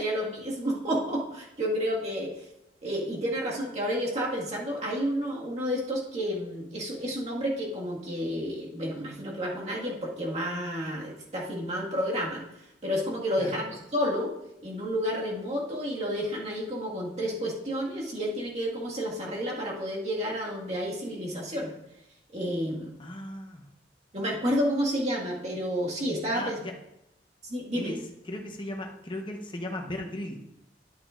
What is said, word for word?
lo mismo. Yo creo que, eh, y tiene razón, que ahora yo estaba pensando, hay uno, uno de estos que mm, es, es un hombre que como que, bueno, imagino que va con alguien porque va, está filmado el programa, pero es como que lo dejaron solo en un lugar remoto y lo dejan ahí como con tres cuestiones y él tiene que ver cómo se las arregla para poder llegar a donde hay civilización. Eh, Ah, no me acuerdo cómo se llama, pero sí, estaba ah, pensando. ya. Sí, dime. Es, creo que se llama, creo que él se llama Bear Grylls.